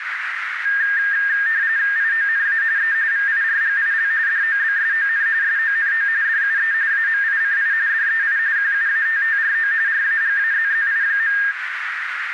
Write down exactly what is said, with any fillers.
(no speech)